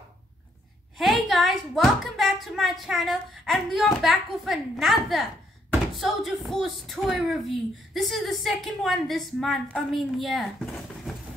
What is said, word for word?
Hey guys, welcome back to my channel, and we are back with another Soldier Force toy review. This is the second one this month, I mean yeah.